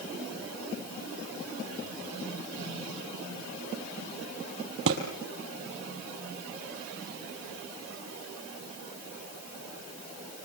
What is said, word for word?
(no speech)